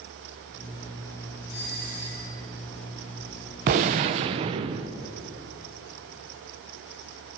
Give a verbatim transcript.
(no speech)